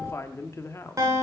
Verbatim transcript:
find them to the house.